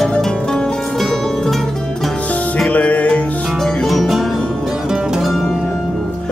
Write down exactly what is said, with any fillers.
silêncio.